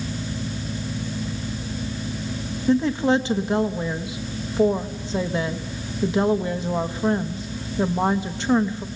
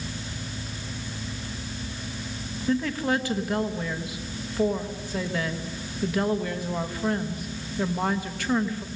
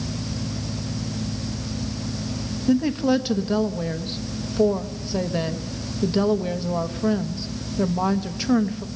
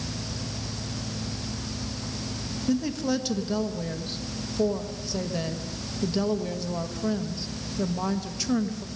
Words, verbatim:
Then they fled to the Delawares, for, say they, the Delawares are our friends. Their minds are turned from